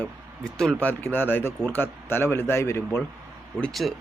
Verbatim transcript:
വിത്ത് ഉൽപ്പാദിപ്പിക്കുന്ന അതായത് കൂർക്ക തല വലുതായി വരുമ്പോൾ ഒടിച്ച്